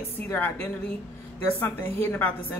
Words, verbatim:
see their identity. There's something hidden about this